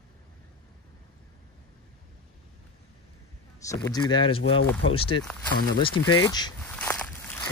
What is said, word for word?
So we'll do that as well. We'll post it on the listing page.